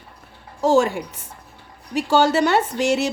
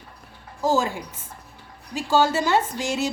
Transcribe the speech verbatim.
overheads. We call them as variable